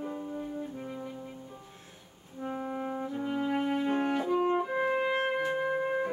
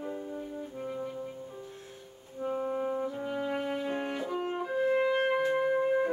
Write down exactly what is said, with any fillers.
(no speech)